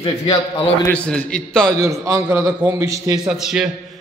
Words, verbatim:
ve fiyat alabilirsiniz. İddia ediyoruz Ankara'da kombi işi, tesisat işi